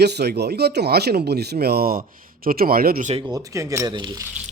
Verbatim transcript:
됐어. 이거 이거 좀 아시는 분 있으면 저 좀 알려주세요. 이거 어떻게 연결해야 되는지.